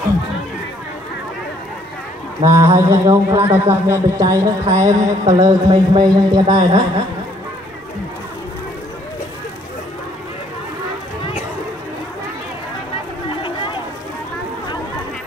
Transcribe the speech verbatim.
น่าให้โยมพระก็จะมีปัจจัยนักแทนตะเลิกไม่ไม่ยังเทียได้นะ